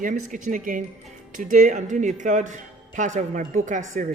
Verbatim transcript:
Yemi's Kitchen again. Today I'm doing a third part of my Buka series.